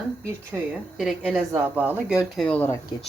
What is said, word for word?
bir köyü. Direkt Elazığ'a bağlı Gölköy olarak geçiyor.